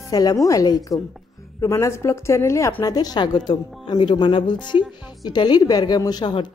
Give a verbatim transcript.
আসসালামু আলাইকুম। রুমানাস ব্লগ চ্যানেলে আপনাদের স্বাগতম। আমি রুমানা বলছি, ইটালির বেরগামো শহর